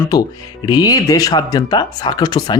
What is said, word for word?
ಅಂತೂ ಇಡೀ ದೇಶಾದ್ಯಂತ ಸಾಕಷ್ಟು